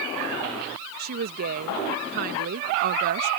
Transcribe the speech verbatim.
She was gay, kindly, august,